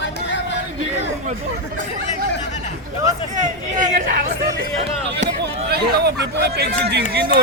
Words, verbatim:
Ikaw, may po yung pension din.